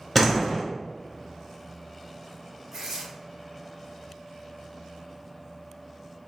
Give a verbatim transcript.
(no speech)